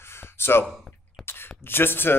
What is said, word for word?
So just to